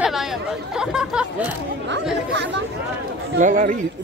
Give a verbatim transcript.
La, la,